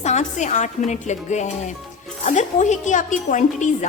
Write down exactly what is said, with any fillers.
सात से आठ मिनट लग गए हैं। अगर पोहे की आपकी क्वांटिटी